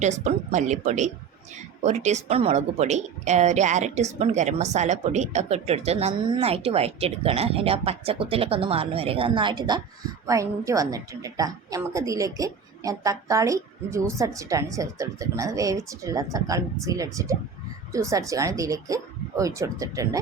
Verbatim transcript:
Teaspoon മല്ലിപ്പൊടി, ഒരു teaspoon മുളക് പൊടി, ഒരു അര ടീസ്പൂൺ ഗരം മസാല പൊടി ഒക്കെ ഇട്ടെടുത്ത് നന്നായിട്ട് വഴറ്റിയെടുക്കുകയാണ്. അതിൻ്റെ ആ പച്ചക്കുത്തിലൊക്കെ ഒന്ന് മാറുന്ന വരെ നന്നായിട്ട് ഇതാ വഴറ്റി വന്നിട്ടുണ്ട് കേട്ടോ. നമുക്കതിലേക്ക് ഞാൻ തക്കാളി ജ്യൂസ് അടിച്ചിട്ടാണ് ചേർത്തെടുത്തിരിക്കുന്നത്. വേവിച്ചിട്ടുള്ള തക്കാളി മിക്സിയിൽ അടിച്ചിട്ട് ജ്യൂസ് അടിച്ചിട്ടാണ് ഇതിലേക്ക് ഒഴിച്ചു കൊടുത്തിട്ടുണ്ട്.